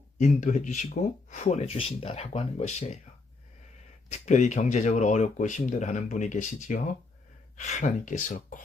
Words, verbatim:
인도해 주시고 후원해 주신다라고 하는 것이에요. 특별히 경제적으로 어렵고 힘들어하는 분이 계시지요. 하나님께서 꼭